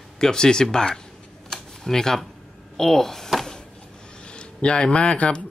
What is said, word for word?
เกือบสี่สิบบาทนี่ครับโอ้ใหญ่มากครับ